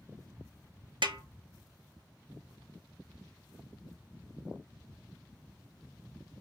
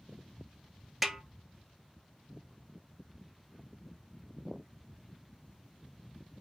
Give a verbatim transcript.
(no speech)